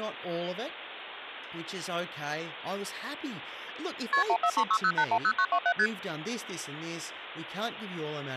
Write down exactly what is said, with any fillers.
not all of it, which is okay. I was happy. Look, if they said to me, we've done this, this and this, we can't give you all amount